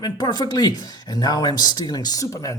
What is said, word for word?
went perfectly. And now I'm stealing Superman